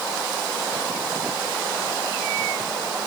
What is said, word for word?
(no speech)